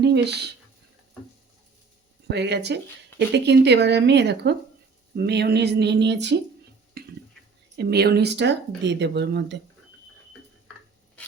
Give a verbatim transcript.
বেশ হয়ে গেছে। এতে কিন্তু এবার আমি দেখো মেয়োনিজ নিয়ে নিয়েছি, এই মেয়োনিজটা দিয়ে দেবো এর মধ্যে।